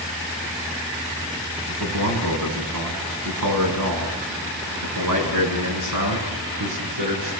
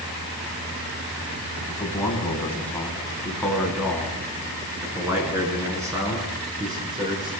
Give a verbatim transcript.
The blondbill doesn't talk. We call it our doll. The white-haired and silent, he's considered